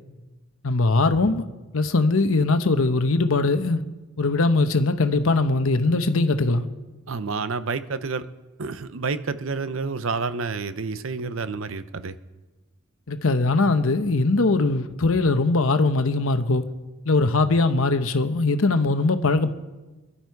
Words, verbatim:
நம்ம ஆர்வம் ப்ளஸ் வந்து எதனாச்சும் ஒரு ஒரு ஈடுபாடு, ஒரு விடாமுயற்சி இருந்தா கண்டிப்பா நம்ம வந்து எந்த விஷயத்தையும் கத்துக்கலாம். ஆமா. ஆனா பைக் கத்துக்கிறது பைக் கத்துக்கிறதுங்கிறது ஒரு சாதாரண இது. இசைங்கிறது அந்த மாரி இருக்காதே! இருக்காது. ஆனா வந்து எந்த ஒரு துறையில ரொம்ப ஆர்வம் அதிகமா இருக்கோ, இல்ல ஒரு ஹாபியா மாறிடுச்சோ, எது நம்ம ரொம்ப பழக்க